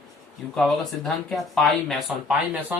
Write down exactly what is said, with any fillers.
you का होगा सिद्धांत क्या, पाई मैसन, पाई मैसन